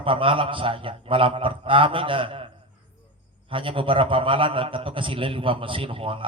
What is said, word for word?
malam saja, malam pertamanya hanya beberapa malam dan ketika si lelu masin